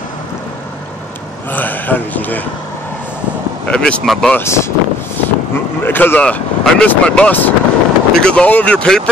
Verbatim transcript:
How did you do? I missed my bus. Because uh, I missed my bus because all of your papers